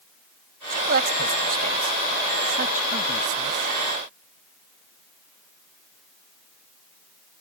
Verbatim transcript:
She collects postage stamps. Such a resource.